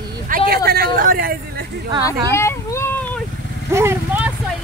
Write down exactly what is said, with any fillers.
Aquí está la Gloria, decirle. Ajá. Hermoso.